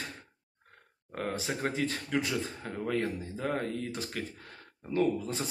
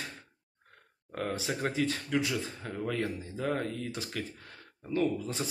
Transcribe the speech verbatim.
сократить бюджет военный, да, и, так сказать, ну, на